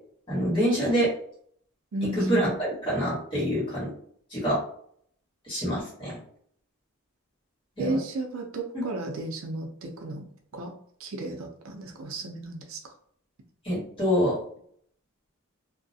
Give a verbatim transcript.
あの、電車で行くプランがいいかなっていう感じがしますね。で、電車はどこから電車乗っていくのが綺麗だったんですか？おすすめなんですか？えっと、